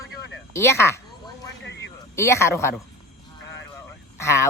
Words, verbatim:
એ હા એ સારું સારું હા